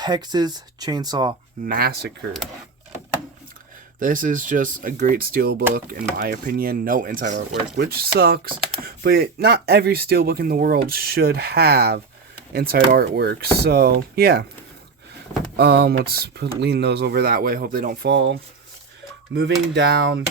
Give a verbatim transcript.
Texas Chainsaw Massacre. This is just a great steelbook, in my opinion. No inside artwork, which sucks. But not every steelbook in the world should have inside artwork. So, yeah. Um, let's put, lean those over that way. Hope they don't fall. Moving down